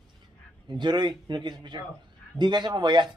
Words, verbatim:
Jeroy, yung kiss picture. Di ka siya pabayat.